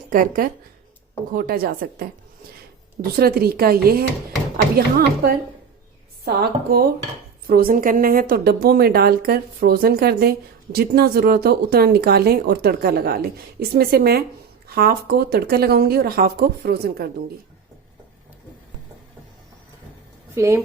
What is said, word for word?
कर कर घोटा जा सकता है। दूसरा तरीका ये है, अब यहाँ पर साग को फ्रोज़न करना है तो डब्बों में डालकर फ्रोज़न कर दें, जितना ज़रूरत हो उतना निकालें और तड़का लगा लें। इसमें से मैं हाफ को तड़का लगाऊंगी और हाफ को फ्रोज़न कर दूंगी। फ्लेम